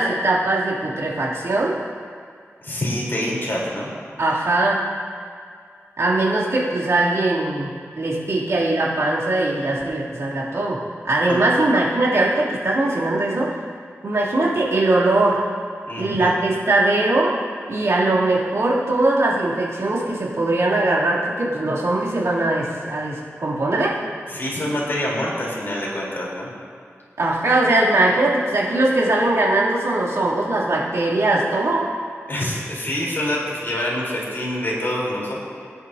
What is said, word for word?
etapas de putrefacción. Sí, te hinchas, ¿no? Ajá. A menos que pues alguien les pique ahí la panza y ya se le salga todo. Además, imagínate, ahorita que estás mencionando eso, imagínate el olor, mm. el apestadero y a lo mejor todas las infecciones que se podrían agarrar porque pues, los zombies se van a, des a descomponer. Sí, son materia muerta, al final de cuentas, ¿no? Ajá, o sea, imagínate, pues aquí los que salen ganando son los hongos, las bacterias, todo. Sí, son las que se llevarán un festín de todos nosotros.